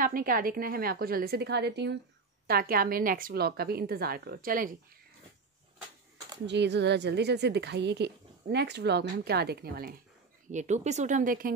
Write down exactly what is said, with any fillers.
आपने क्या देखना है मैं आपको जल्दी से दिखा देती हूँ ताकि आप मेरे नेक्स्ट व्लॉग का भी इंतज़ार करो। चलें जी जी तो ज़रा जल्दी जल्दी से दिखाइए कि नेक्स्ट व्लॉग में हम क्या देखने वाले हैं। ये टू पीस सूट हम देखेंगे।